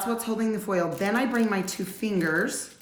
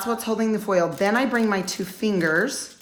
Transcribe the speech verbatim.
That's what's holding the foil. Then I bring my two fingers